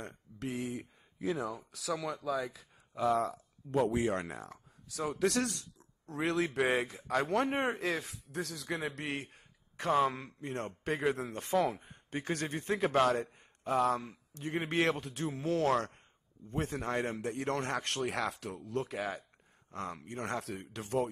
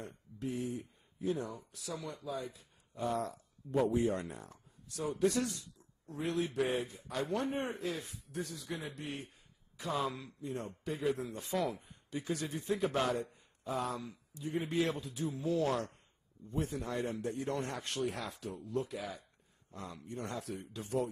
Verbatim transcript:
be, you know, somewhat like uh, what we are now. So this is really big. I wonder if this is going to become, you know, bigger than the phone. Because if you think about it, um, you're going to be able to do more with an item that you don't actually have to look at. Um, you don't have to devote